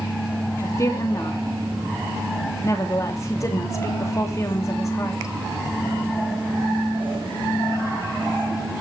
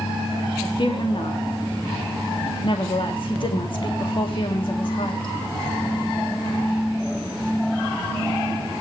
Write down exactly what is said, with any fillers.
Fear him not. Nevertheless, he did not speak the full feelings of his heart.